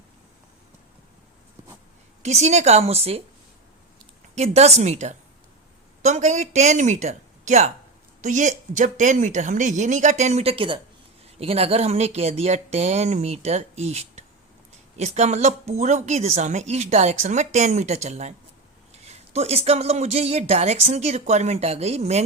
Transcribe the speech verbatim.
किसी ने कहा मुझसे कि दस मीटर, तो हम कहेंगे टेन मीटर क्या, तो ये जब टेन मीटर, हमने ये नहीं कहा टेन मीटर किधर, लेकिन अगर हमने कह दिया टेन मीटर ईस्ट, इसका मतलब पूर्व की दिशा में, ईस्ट डायरेक्शन में टेन मीटर चलना है, तो इसका मतलब मुझे ये डायरेक्शन की रिक्वायरमेंट आ गई।